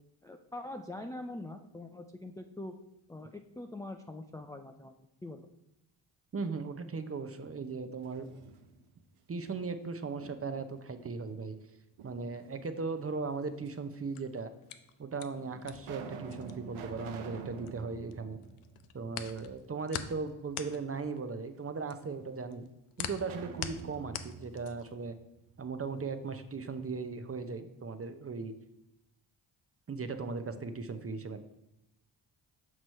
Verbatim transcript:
আহ, পাওয়া যায় না এমন না, তোমার হচ্ছে কিন্তু একটু আহ, একটু তোমার সমস্যা হয় মাঝে মাঝে, কি বলো? হম হম, ওটা ঠিক অবশ্য। এই যে তোমার টিউশন নিয়ে একটু সমস্যা, প্যারা তো খাইতেই হয় ভাই। মানে একে তো ধরো আমাদের টিউশন ফি যেটা, ওটা মানে আকাশ ছোঁয়া একটা টিউশন ফি বলতে পারো আমাদের এটা দিতে হয় এখানে। তোমার তোমাদের তো বলতে গেলে নাই বলা যায়, তোমাদের আছে ওটা জানি, কিন্তু ওটা আসলে খুবই কম আর কি, যেটা আসলে মোটামুটি এক মাসের টিউশন দিয়েই হয়ে যায় তোমাদের ওই, যেটা তোমাদের কাছ থেকে টিউশন ফি হিসেবে নেয়।